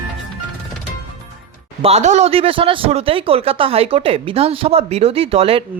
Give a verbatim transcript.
বাদল অধিবেশনের শুরুতেই কলকাতা হাইকোর্টে বিধানসভা বিরোধী দলের